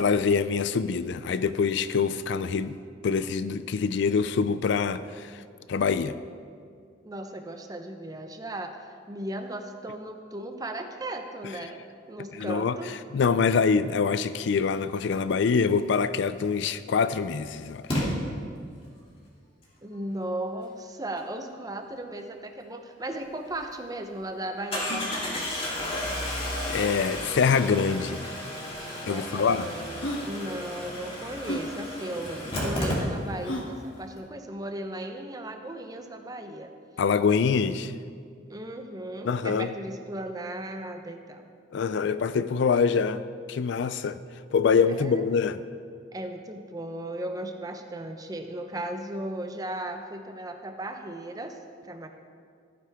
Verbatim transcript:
fazer a minha subida. Aí depois que eu ficar no Rio por esses quinze dias, eu subo pra, pra Bahia. Nossa, gostar de viajar? Minha nossa, então não, tu não para quieto, né? Nos Não, cantos. não, mas aí eu acho que lá na- quando chegar na Bahia, eu vou parar quieto uns quatro meses, eu acho. Nossa, os quatro meses até que é bom. Mas em qual parte mesmo lá da Bahia? Qual parte? É, Serra Grande, eu vou falar? Não, eu não conheço, assim, eu morei na Bahia, nessa parte eu não conheço. Eu morei lá em Alagoinhas, na Bahia. Alagoinhas? Uhum, que é Aham, perto de Esplanada e tal. aham, eu passei por lá já. Que massa. Pô, Bahia é muito bom, É, né? é muito bom, eu gosto bastante. No caso, já fui também lá para Barreiras, para